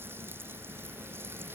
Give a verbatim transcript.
(no speech)